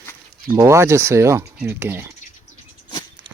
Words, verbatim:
모아졌어요. 이렇게